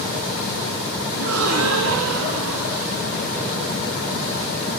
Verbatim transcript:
(no speech)